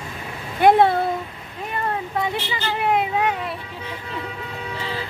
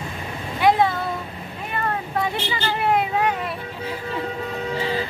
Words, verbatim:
Hello! Ayun, palis na kami! Bye!